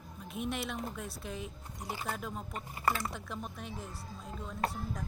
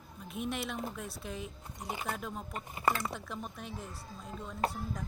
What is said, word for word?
Maghinay lang mo guys kay delikado maputlan tagkamot na guys. Maigo aning sundang.